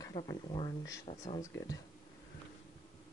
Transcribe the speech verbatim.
cut up an orange. That sounds good.